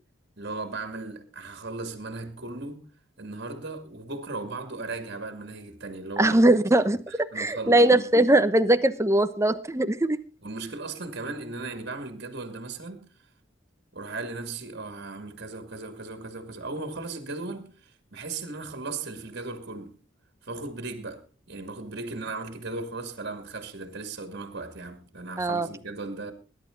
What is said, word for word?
اللي هو بعمل هخلص المنهج كله النهارده وبكره وبعده اراجع بقى المناهج التانية اللي هو بالظبط. عشان نلاقي اخلص. نفسنا بنذاكر في المواصلات. والمشكله اصلا كمان ان انا يعني بعمل الجدول ده مثلا، واروح قايل لنفسي اه هعمل كذا وكذا وكذا وكذا وكذا. اول ما بخلص الجدول بحس ان انا خلصت اللي في الجدول كله، فاخد بريك بقى. يعني باخد بريك ان انا عملت الجدول خلاص، فلا ما تخافش، ده انت لسه قدامك وقت يا عم، ده انا هخلص اه. الجدول ده